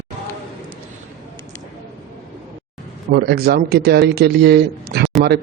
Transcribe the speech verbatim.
और एग्ज़ाम की तैयारी के लिए हमारे